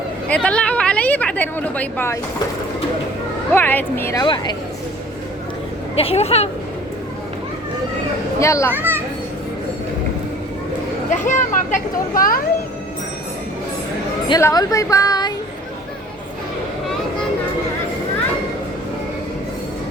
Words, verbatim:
طلعوا علي بعدين قولوا باي باي. وقعت ميرا وقعت يا حيوحة. يلا يحيى ما بدك تقول باي؟ يلا قول باي باي.